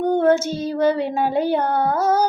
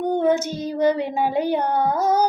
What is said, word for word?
ಜೀವವೇ ನಲೆಯ